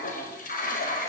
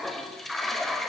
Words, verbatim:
(no speech)